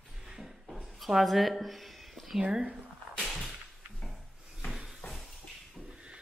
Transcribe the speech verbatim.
closet here.